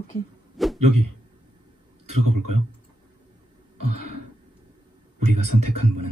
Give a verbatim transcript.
오케이. 여기 들어가 볼까요? 아, 우리가 선택한 문은